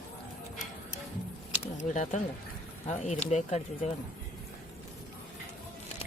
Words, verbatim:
വിടാത്തുണ്ട് ആ ഇരുമ്പൊക്കെ അടിച്ചു വെച്ച കണ്ടു.